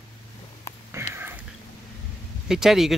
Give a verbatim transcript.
Hey Teddy, you